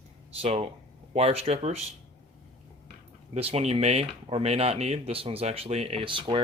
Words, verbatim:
So wire strippers. This one you may or may not need. This one's actually a square